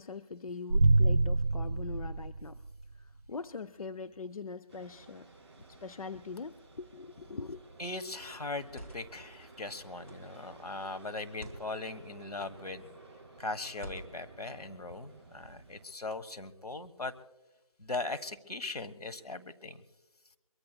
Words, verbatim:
Myself with a huge plate of carbonara right now. What's your favorite regional special specialty there? It's hard to pick just one, you know. Uh, but I've been falling in love with cassia pepe in Rome. Uh, it's so simple, but the execution is everything.